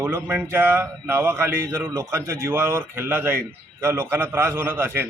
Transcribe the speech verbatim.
डेव्हलपमेंटच्या नावाखाली जर लोकांच्या जीवावर खेळला जाईल किंवा लोकांना त्रास होणार असेल